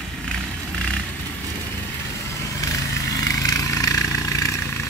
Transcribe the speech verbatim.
(no speech)